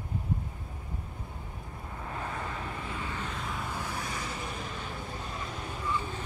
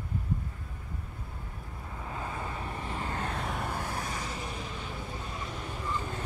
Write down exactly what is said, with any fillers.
(no speech)